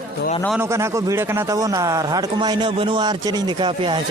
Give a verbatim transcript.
तो नवा नौका को भीड़ करना तबन और हाट को इन बनूआ चेन देखा पे